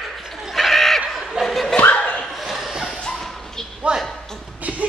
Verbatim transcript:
What?